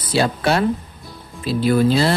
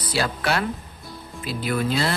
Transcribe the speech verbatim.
siapkan videonya.